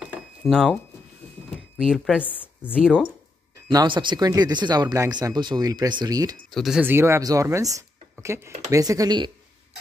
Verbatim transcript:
Now we will press zero. Now subsequently this is our blank sample, so we will press read. So this is zero absorbance. Okay, basically